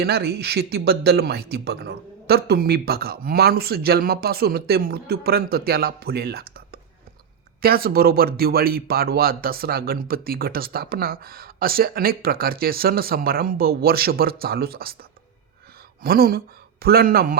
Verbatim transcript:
येणारी शेतीबद्दल माहिती बघणार. तर तुम्ही बघा, माणूस जन्मापासून ते मृत्यूपर्यंत त्याला फुले लागतात. त्याचबरोबर दिवाळी, पाडवा, दसरा, गणपती, घटस्थापना असे अनेक प्रकारचे सण समारंभ वर्षभर चालूच असतात. म्हणून फुलांना